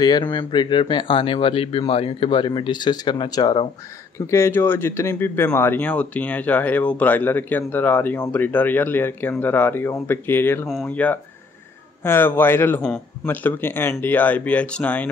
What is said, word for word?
clear में breeder में आने वाली बीमारियों के बारे में डिस्कस करना चाह रहा हूँ, क्योंकि जो जितनी भी बीमारियाँ होती हैं, चाहे वो ब्रायलर के अंदर आ रही हों, ब्रीडर या लेयर के अंदर आ रही हों, बैक्टीरियल हों या वायरल हों, मतलब कि एन डी, आई बी एच नाइन